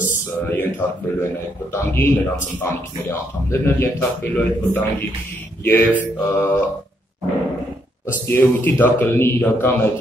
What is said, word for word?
ենթարկվելու են այդ վտանգի, նրանց ընտանիքների անդամներն էլ ենթարկվելու այդ վտանգի եւ ըստ երևույթի դա կլինի իրական այդ